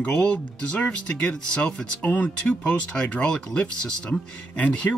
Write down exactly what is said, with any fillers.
Gold deserves to get itself its own two-post hydraulic lift system, and here